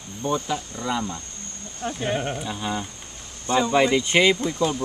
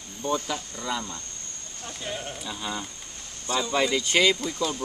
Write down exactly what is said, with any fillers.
Botarama. Okay. Uh-huh. But so by the shape we call